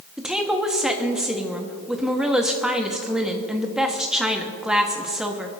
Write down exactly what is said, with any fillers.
The table was set in the sitting room, with Marilla's finest linen and the best china, glass, and silver.